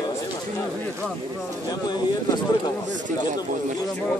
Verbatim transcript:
Jedna strga.